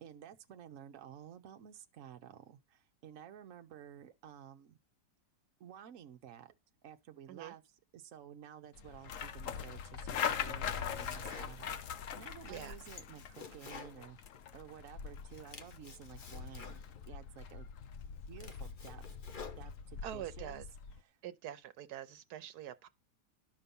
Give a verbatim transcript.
and that's when I learned all about Moscato. And I remember um, wanting that after we mm-hmm. left. So now that's what I'll keep in the fridge. And I don't yeah. use it in like cooking or, or whatever too. I love using like wine. Yeah, it's like a beautiful depth, depth to dishes. Oh, it does. It definitely does, especially a